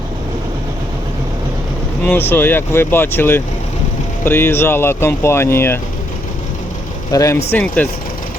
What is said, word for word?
Ну що, як ви бачили, приїжджала компанія Ремсинтез